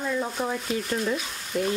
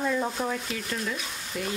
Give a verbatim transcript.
വെള്ളമൊക്കെ വറ്റിയിട്ടുണ്ട്.